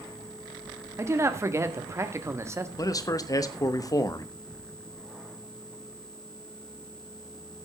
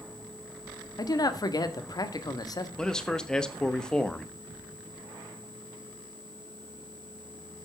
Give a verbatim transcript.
I do not forget the practical necessity. Let us first ask for reform.